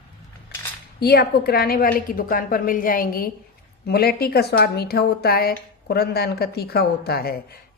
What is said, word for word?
ये आपको किराने वाले की दुकान पर मिल जाएंगी। मुलेठी का स्वाद मीठा होता है, कुरंदान का तीखा होता है।